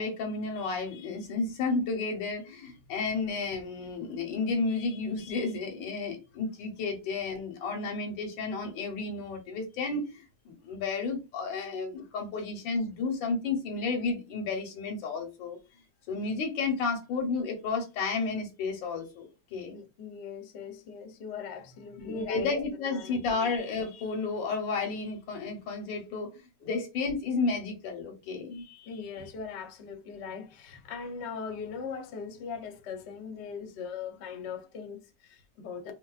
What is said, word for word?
a communal voice sung together, and um, Indian music uses uh, intricate um, ornamentation on every note. Western Baroque uh, compositions do something similar with embellishments also. So music can transport you across time and space also. Okay. Yes, yes, yes, you are absolutely Whether right. it's a sitar, uh, polo, or violin con- uh, concerto, the experience is magical. Okay. Yes, you are absolutely right. And uh, you know what, since we are discussing these uh, kind of things about the